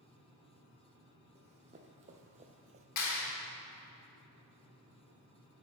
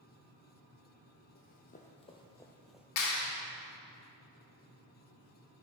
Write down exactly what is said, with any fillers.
(no speech)